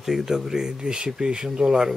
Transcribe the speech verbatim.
tych dobrych dwieście pięćdziesiąt dolarów.